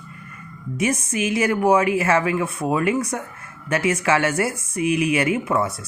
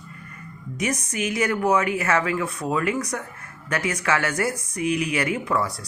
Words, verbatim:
This ciliary body having a foldings, that is called as a ciliary process.